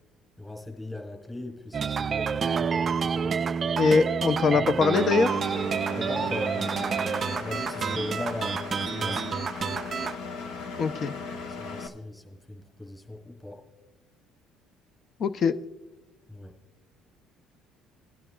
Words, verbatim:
Il y aura un C D I à la clé et puis c'est... Et on t'en a pas parlé d'ailleurs? Ok. Si, si on me fait une proposition ou pas. Ok. Ouais.